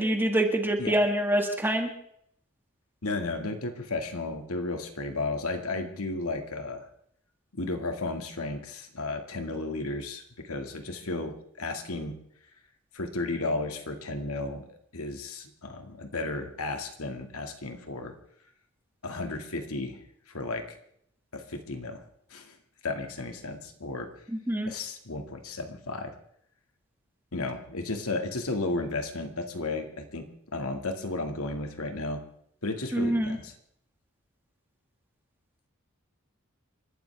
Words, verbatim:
Do you do like the drippy yeah. on your wrist kind? No, no, they're, they're professional. They're real spray bottles. I, I do like uh, Eau de Parfum strength, uh, ten milliliters, because I just feel asking for thirty dollars for ten mil is um, a better ask than asking for one hundred fifty for like a fifty mil, if that makes any sense, or mm-hmm. a one point seven five. You know, it's just a, it's just a lower investment. That's the way I think, I don't know, that's what I'm going with right now, but it just really mm-hmm. depends.